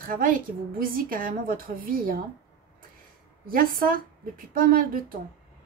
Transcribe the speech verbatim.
travail et qui vous bousille carrément votre vie. Hein. Il y a ça depuis pas mal de temps.